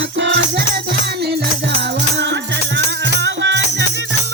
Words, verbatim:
(no speech)